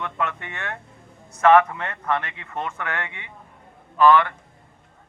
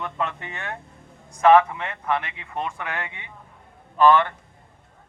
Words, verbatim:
जरूरत पड़ती है, साथ में थाने की फोर्स रहेगी और